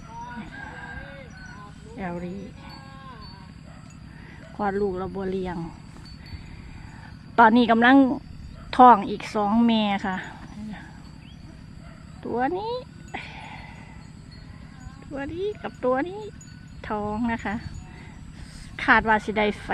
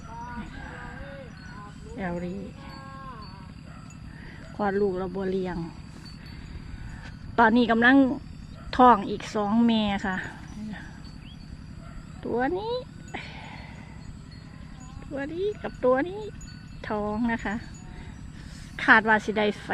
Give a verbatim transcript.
แอลลีคลอดลูกเราบัวเลียงตอนนี้กำลังท้องอีกสองแม่ค่ะตัวนี้ตัวนี้กับตัวนี้ท้องนะคะขาดว่าสิได้